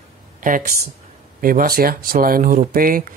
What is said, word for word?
X bebas ya, selain huruf P